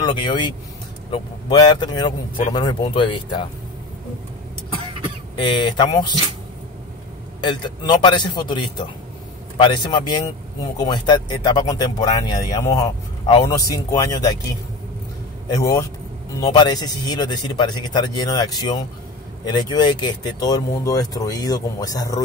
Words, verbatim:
lo que yo vi, lo, voy a darte primero por sí. lo menos mi punto de vista. Eh, estamos, el, no parece futurista, parece más bien como, como esta etapa contemporánea, digamos a, a unos cinco años de aquí. El juego no parece sigilo, es decir, parece que está lleno de acción. El hecho de que esté todo el mundo destruido, como esas ruinas